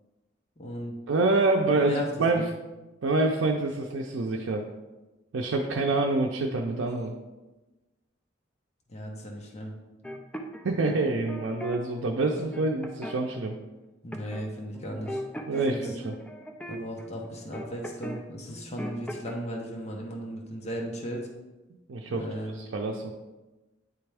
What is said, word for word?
Und Äh, bei, also erstes bei, nicht. bei meinem Freund ist das nicht so sicher. Er schreibt keine Ahnung und shit dann mit anderen. Ja, ist ja nicht schlimm. Hey, Mann, also unter besten Freunden ist es schon schlimm. Nee, finde ich gar nicht. Ja, ich finde schon. Man braucht auch ein bisschen Abwechslung. Es ist schon richtig langweilig, wenn man immer nur mit denselben chillt. Ich hoffe, du Äh, wirst verlassen.